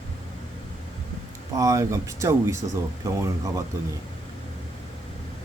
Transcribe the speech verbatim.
빨간 피 자국이 있어서 병원을 가봤더니